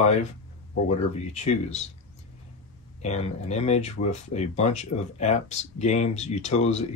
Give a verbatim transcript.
five, or whatever you choose. And an image with a bunch of apps, games, utilities,